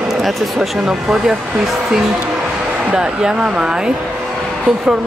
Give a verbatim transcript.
Adesso sto facendo un po' di acquisti da Yamamai. Compro